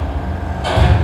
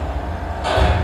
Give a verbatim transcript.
(no speech)